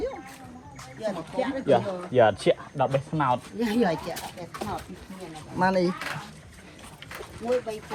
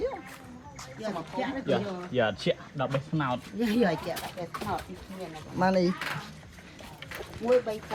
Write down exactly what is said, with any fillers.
giờ giờ chuyện đọc bếp nào giờ chuyện đọc bếp nào mà này